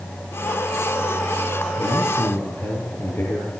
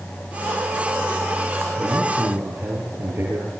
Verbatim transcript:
It makes me look head and bigger.